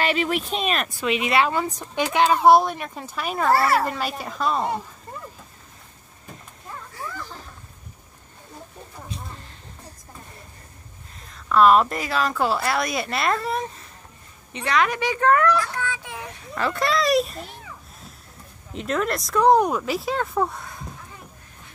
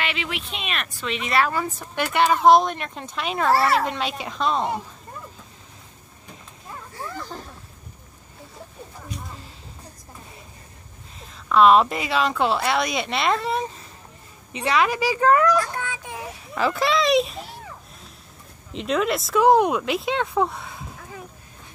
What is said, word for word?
Baby, we can't, sweetie. That one's it's got a hole in your container. It won't even make it home. Aw, big Uncle Elliot and Evan. You got it, big girl? Okay. You do it at school, but be careful.